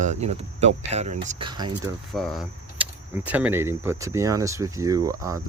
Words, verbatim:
Uh, you know, the belt pattern's kind of uh, intimidating, but to be honest with you, uh, the